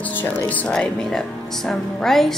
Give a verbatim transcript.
chili, so I made up some rice.